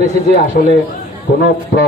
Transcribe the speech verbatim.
যে আসলে কোনো